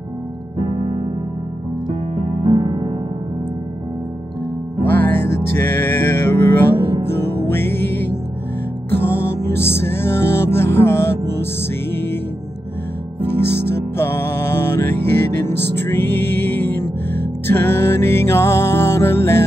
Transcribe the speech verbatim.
Why the terror of the wing? Calm yourself, the heart will sing. Feast upon a hidden stream, turning on a lamp.